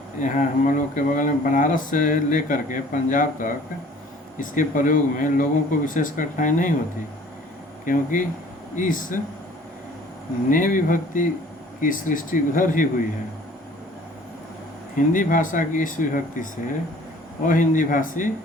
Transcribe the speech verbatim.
यहाँ हम लोग के बगल में बनारस से लेकर के पंजाब तक इसके प्रयोग में लोगों को विशेष कठिनाई नहीं होती, क्योंकि इस ने विभक्ति की सृष्टि उधर ही हुई है। हिंदी भाषा की इस विभक्ति से अहिंदी भाषी